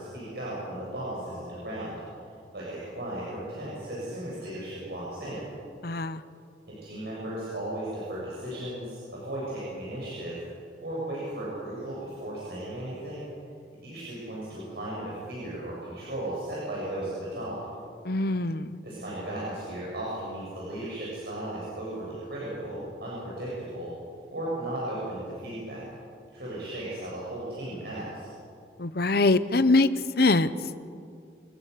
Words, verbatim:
speak out when the boss isn't around, but get quiet or tense as soon as leadership walks in. Uh, And team members always defer decisions, avoid taking initiative, or wait for approval before saying anything. It usually points to a climate of fear or control set by those at the top. mm, This kind of atmosphere often means the leadership style is overly critical, unpredictable, or not open to feedback, which really shapes how the whole team acts. right. That makes sense.